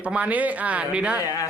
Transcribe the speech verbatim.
ประมาณนี้อ่าดีนะ